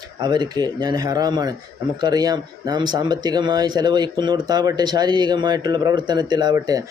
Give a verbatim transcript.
അവർക്ക് ഞാൻ ഹറാമാണ്. നമുക്കറിയാം, നാം സാമ്പത്തികമായി ചെലവഴിക്കുന്നിടത്താവട്ടെ, ശാരീരികമായിട്ടുള്ള പ്രവർത്തനത്തിലാവട്ടെ,